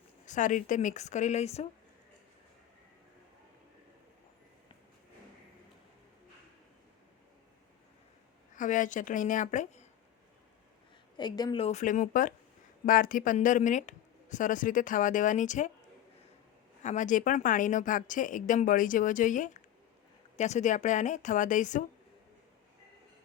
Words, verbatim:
સારી રીતે મિક્સ કરી લઈશું. હવે આ ચટણીને આપણે એકદમ લો ફ્લેમ ઉપર બારથી પંદર મિનિટ સરસ રીતે થવા દેવાની છે. આમાં જે પણ પાણીનો ભાગ છે એકદમ બળી જવો જોઈએ ત્યાં સુધી આપણે આને થવા દઈશું.